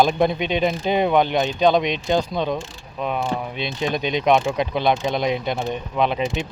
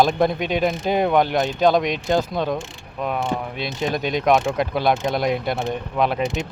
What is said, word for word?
వాళ్ళకి బెనిఫిట్ ఏంటంటే వాళ్ళు అయితే అలా వెయిట్ చేస్తున్నారు, ఏం చేయాలో తెలియక ఆటో కట్టుకొని లాక్కెళ్ళాలి ఏంటి అన్నది వాళ్ళకైతే